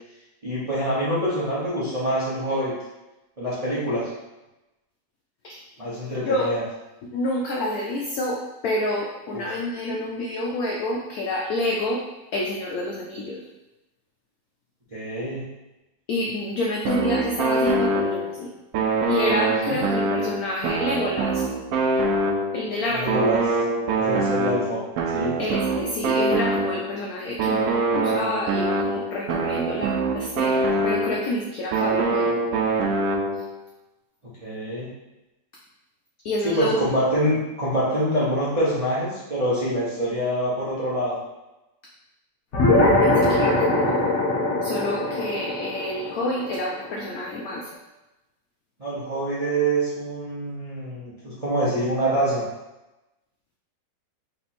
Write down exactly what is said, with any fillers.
Y pues a mí en lo personal me gustó más El Hobbit, pues las películas, más Yo entretenidas. nunca las he visto, pero una vez Uf. me dieron un videojuego que era Lego, El Señor de los Anillos. Ok. Y yo no entendía qué estaba haciendo, pero yo lo hacía. Y era, creo que el personaje Legolas, el del árbol. Legolas, ese es el elfo, sí. Ese sí era como el personaje que uno usaba y iba como recorriendo la, la stepa, pero creo que ni siquiera acabó el juego. Ok. Y eso Sí, es pues lo... comparten, comparten algunos personajes, pero sí, la historia va por otro lado. Yo pensé que era como... Solo que el Hobbit era un personaje más. No, el Hobbit es un, es como decir, una raza.